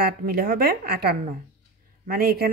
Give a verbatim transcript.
আট মিলে হবে আটান্ন, মানে এখানে